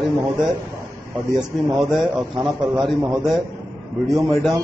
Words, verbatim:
महोदय और डीएसपी महोदय और थाना प्रभारी महोदय, वीडियो मैडम